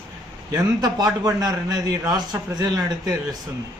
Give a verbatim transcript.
ఎంత పాటుపడినారనేది రాష్ట్ర ప్రజలను అడిగితే తెలుస్తుంది.